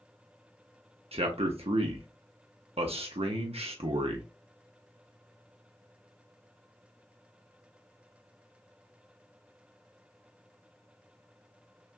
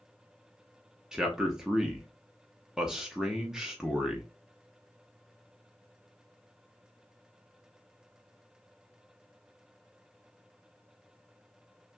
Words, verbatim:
Chapter three. A Strange Story.